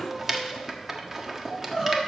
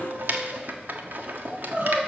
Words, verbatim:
(no speech)